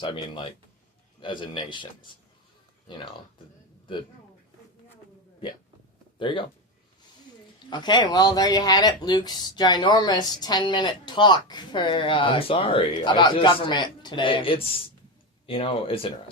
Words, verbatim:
I mean, like, as in nations. You know, the, the yeah. There you go. Okay, well, there you had it. Luke's ginormous ten-minute talk for uh, I'm sorry. about just, government today. It's, you know, it's interesting.